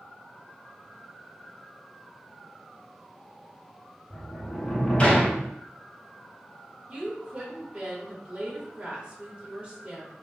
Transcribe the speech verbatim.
You couldn't bend a blade of grass with your stem